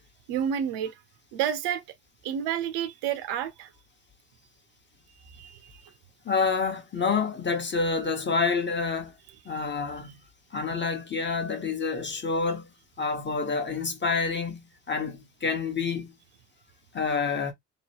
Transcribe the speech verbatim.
human made, does that invalidate their art? Uh, no, that's uh, the soil uh, uh, analogia that is a shore uh, for the inspiring and can be uh,